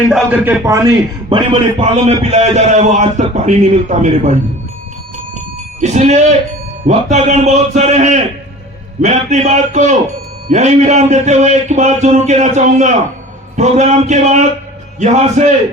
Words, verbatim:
डाल करके पानी बड़ी बड़ी पालों में पिलाया जा रहा है, वो आज तक पानी नहीं मिलता मेरे भाई। इसलिए वक्तागण बहुत सारे हैं, मैं अपनी बात को यही विराम देते हुए एक बात जरूर कहना चाहूंगा। प्रोग्राम के बाद यहां से